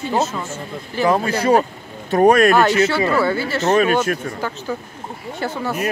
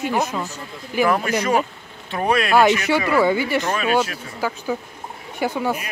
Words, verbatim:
Что? Лен, там Лен, еще да? трое или а, четверо. А, еще трое, видишь? Трое вот, или четверо. Так что сейчас у нас... Нет.